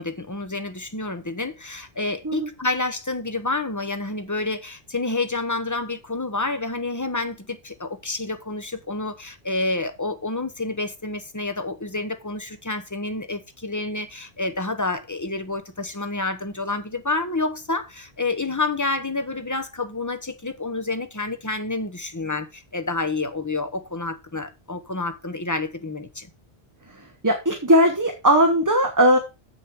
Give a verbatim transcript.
dedin, onun üzerine düşünüyorum dedin. Eee, Hı hı. ilk paylaştığın biri var mı? Yani, hani, böyle, seni heyecanlandıran bir konu var ve, hani, hemen gidip o kişiyle konuşup onu, eee, o onun seni beslemesine ya da o üzerinde konuşurken senin, eee, fikirlerini, eee, daha da, eee, ileri boyuta taşımana yardımcı olan biri var mı? Yoksa, eee, ilham geldiğinde, böyle, biraz kabuğuna çekilip onun üzerine kendi kendine mi düşünmen, eee, daha iyi oluyor o konu hakkında o konu hakkında ilerletebilmen için? Ya, ilk geldiği anda, aaa